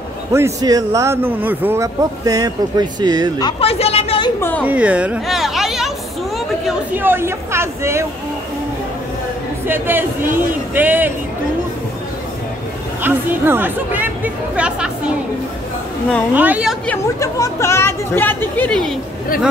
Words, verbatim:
Conheci ele lá no, no jogo há pouco tempo, eu conheci ele. Ah, pois ele é meu irmão. E era? É, aí eu soube que o senhor ia fazer o, o, o CDzinho dele e tudo. Assim, não. Nós subimos de conversa assim. Não, não. Aí eu tinha muita vontade de adquirir. Não.